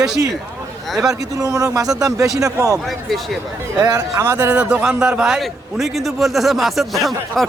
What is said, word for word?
বেশি এবার কি তুলনামূলক মাছের দাম বেশি না কম? বেশি এবার। আমাদের দোকানদার ভাই উনি কিন্তু বলতেছে মাছের দাম